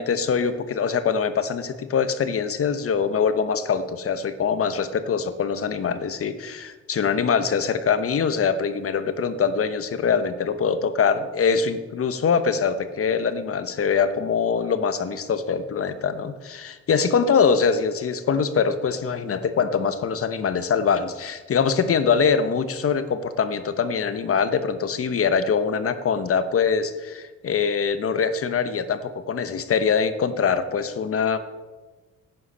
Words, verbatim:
soy un poquito, o sea, cuando me pasan ese tipo de experiencias, yo me vuelvo más cauto, o sea, soy como más respetuoso con los animales. Y si un animal se acerca a mí, o sea, primero le pregunto al dueño si realmente lo puedo tocar. Eso incluso a pesar de que el animal se vea como lo más amistoso del planeta, ¿no? Y así con todo, o sea, si así es con los perros, pues imagínate cuánto más con los animales salvajes. Digamos que tiendo a leer mucho sobre el comportamiento también animal. De pronto, si viera yo una anaconda, pues eh, no reaccionaría tampoco con esa histeria de encontrar pues una